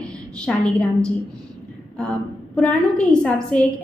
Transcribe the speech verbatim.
शालिग्राम जी। पुराणों के हिसाब से एक